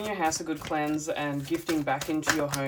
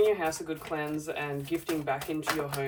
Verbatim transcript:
your house a good cleanse and gifting back into your home